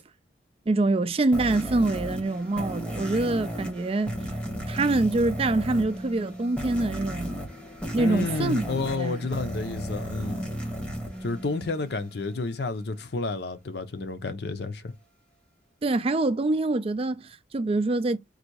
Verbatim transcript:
那种有圣诞氛围的那种帽子，我觉得感觉他们就是戴上他们就特别有冬天的那种那种氛围。我我知道你的意思，嗯，就是冬天的感觉就一下子就出来了，对吧？就那种感觉像是。对，还有冬天，我觉得就比如说在